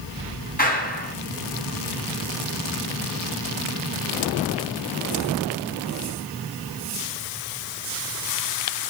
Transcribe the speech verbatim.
(no speech)